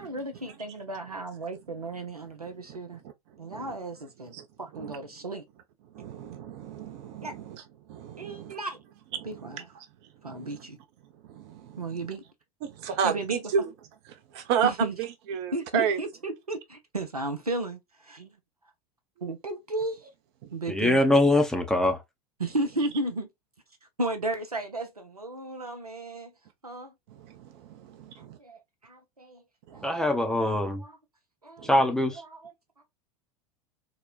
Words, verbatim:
I really keep thinking about how I'm wasting money on the babysitter. And y'all asses can fucking go to sleep. Be quiet. If I beat you. You want to get beat? If I beat, beat you. If I beat you, it's crazy. That's how I'm feeling. Yeah, no love in the car. When Dirk say that's the mood I'm in, huh? I have a um child abuse